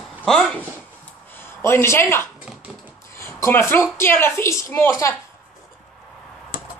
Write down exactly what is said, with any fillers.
Ja. Och in sen då kommer flockiga jävla fiskmåsar